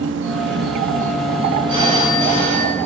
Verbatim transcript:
(no speech)